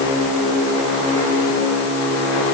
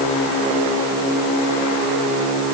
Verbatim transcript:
(no speech)